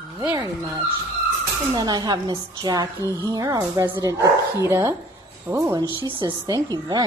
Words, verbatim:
very much. And then I have Miss Jackie here, our resident Akita. Oh, and she says thank you very much.